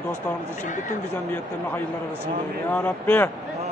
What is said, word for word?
Dostlarımız için bütün güzel niyetlerine hayırlara vesile eyle ya Rabbi.